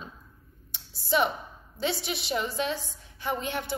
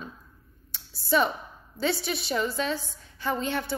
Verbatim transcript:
So this just shows us how we have to